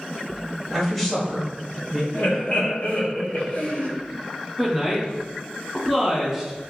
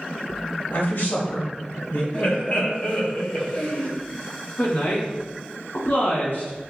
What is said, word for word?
After supper, the... Good night. Obliged.